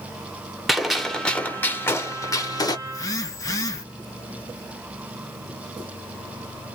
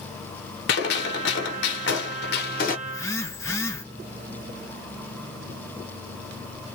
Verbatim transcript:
(no speech)